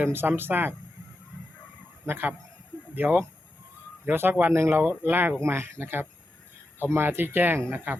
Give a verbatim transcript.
เดิมซ้ำซากนะครับเดี๋ยวเดี๋ยวสักวันหนึ่งเราลากออกมานะครับเอามาที่แจ้งนะครับ